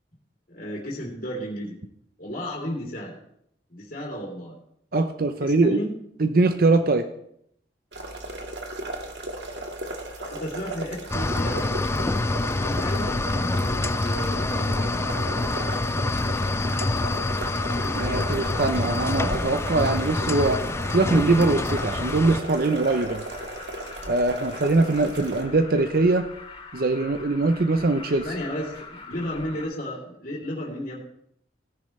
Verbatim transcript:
آه، كسب الدوري الانجليزي. والله العظيم دي سهله، دي سهله والله. اكتر فريق. اسالني. اديني اختيارات طيب. انت ازاي ما لقيتش؟ استنى انا اتوقع يعني بص هو سيبك من الليفر والسيتي عشان دول لسه طالعين قريب. آه، احنا خلينا في, في الانديه التاريخيه زي اليونايتد مثلا وتشيلسي. ثانيه بس، ليفر مين اللي لسه ليفر مين يا ابني؟